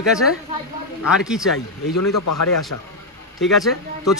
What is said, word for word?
ঠিক আছে, আর কি চাই, এই জন্যই তো পাহাড়ে আসা। ঠিক আছে, তো